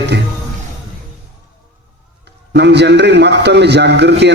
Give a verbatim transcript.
ನಮ್ಮ ಜನರಿಗೆ ಮತ್ತೊಮ್ಮೆ ಜಾಗೃತಿ